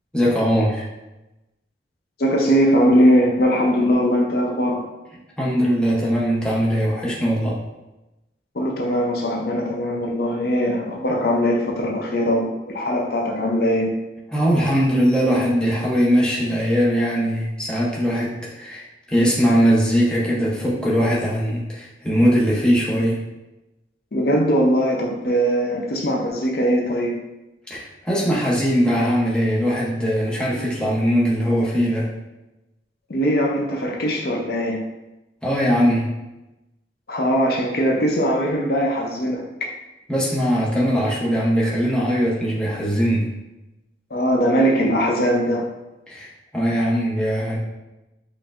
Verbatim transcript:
ازيك يا عمر؟ ازيك يا سيف عامل ايه؟ انا الحمد لله والله، انت ايه اخبارك؟ الحمد لله تمام. انت عامل ايه؟ وحشني والله. كله تمام يا صاحبي، انا تمام والله. ايه اخبارك؟ عامله ايه الفترة الأخيرة؟ والحالة بتاعتك عاملة ايه؟ اهو الحمد لله، الواحد بيحاول يمشي الايام. يعني ساعات الواحد بيسمع مزيكا كده تفك الواحد عن المود اللي فيه شوية. بجد والله؟ طب آه، بتسمع مزيكا ايه طيب؟ اسمع حزين بقى، هعمل ايه؟ الواحد مش عارف يطلع من المود اللي هو فيه ده. ليه يا عم، انت فركشت ولا ايه؟ اه يا عم. اه عشان كده بتسمع مين بقى يحزنك؟ بسمع تامر عاشور يا عم، بيخليني اعيط مش بيحزني. اه ده ملك الأحزان ده. اه يا عم.